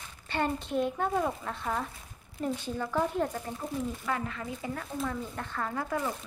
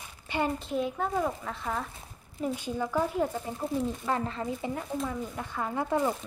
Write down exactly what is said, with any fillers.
แพนเค้กน่าตลกนะคะหนึ่งชิ้นแล้วก็ที่เหลือจะเป็นพวกมินิบันนะคะมีเป็นหน้าอูมามินะคะน่าตลก